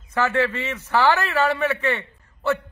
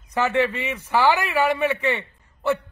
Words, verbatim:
साडे वीर सारे ही रल मिल के